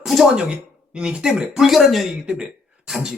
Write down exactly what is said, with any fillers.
부정한 연인이기 때문에, 불결한 연인이기 때문에 단지